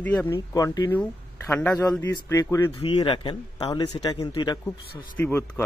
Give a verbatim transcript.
যদি আপনি কন্টিনিউ ঠান্ডা জল দিয়ে স্প্রে করে ধুইয়ে রাখেন তাহলে সেটা কিন্তু এটা খুব স্বস্তি বোধ করে।